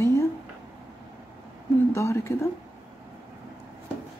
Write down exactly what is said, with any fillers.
من الظهر كده